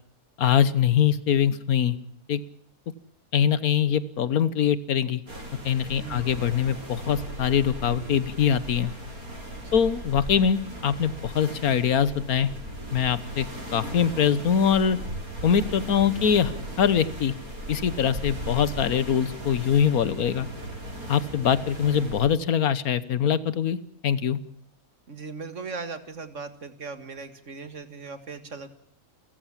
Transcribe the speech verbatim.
आज नहीं सेविंग्स हुई, ठीक, तो कहीं न कहीं ये प्रॉब्लम क्रिएट करेंगी और कहीं न कहीं आगे बढ़ने में बहुत सारी रुकावटें भी आती हैं। तो वाक़ई में आपने बहुत अच्छे आइडियाज़ बताएँ। मैं आपसे काफ़ी इम्प्रेस्ड हूँ और उम्मीद करता हूँ कि हर व्यक्ति इसी तरह से बहुत सारे रूल्स को यूँ ही फ़ॉलो करेगा। आपसे बात करके मुझे बहुत अच्छा लगा। आशा है फिर मुलाकात होगी। Thank you. जी, मेरे को भी आज आपके साथ बात करके अब मेरा एक्सपीरियंस शेयर करके काफ़ी अच्छा लगा।